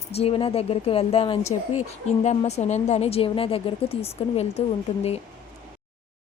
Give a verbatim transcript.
జీవన దగ్గరికి వెళ్దామని చెప్పి ఇందమ్మ సునందని జీవన దగ్గరకు తీసుకుని వెళ్తూ ఉంటుంది.